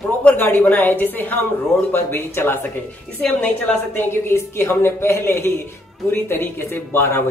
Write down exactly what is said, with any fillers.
Proper गाड़ी बनाया है जिसे हम रोड पर भी चला सके। इसे हम नहीं चला सकते हैं क्योंकि इसकी हमने पहले ही पूरी तरीके से बारह